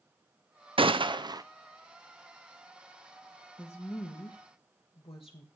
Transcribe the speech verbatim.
His mood was